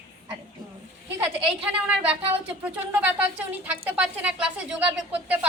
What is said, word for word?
ঠিক আছে, এইখানে ওনার ব্যথা হচ্ছে, প্রচন্ড ব্যথা হচ্ছে, উনি থাকতে পারছে না, ক্লাসে যোগাযোগ করতে পারছে